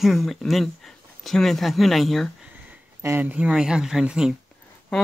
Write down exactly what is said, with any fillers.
two, min, two minutes past midnight here, and here I am trying to sleep.